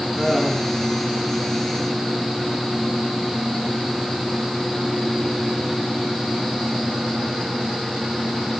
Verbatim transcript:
(no speech)